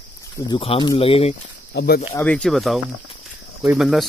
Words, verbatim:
तो जुकाम लगेगा। अब अब एक चीज़ बताओ, कोई बंदा